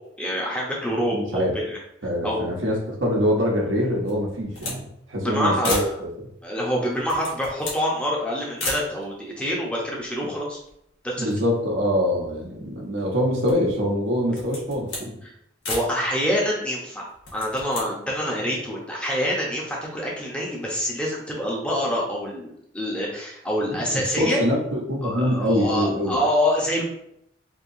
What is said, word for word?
يعني أحيانًا بياكلوا رو مش عارف، ب مش عارف، يعني أو في ناس بتختار اللي هو درجة الrare اللي هو ما فيش يعني، تحس إن هو بالمعنى الحرف مستوي كده. هو ب بالمعنى الحرفي بيحطّوا على النار أقل من تلات أو دقيقتين وبعد كده بيشيلوه وخلاص that's it. بالضبط آه، يعني م يعتبر ما استواش، هو الموضوع ما استواش خالص يعني. هو أحيانًا ينفع، أنا ده اللي أنا ده اللي أنا قريته، إن أحيانًا ينفع تاكل أكل ني بس لازم تبقى البقرة أو ال ال أو الأساسية الsource نفسه يكون مضمون أوي، أوي، آه، أوي. آه زي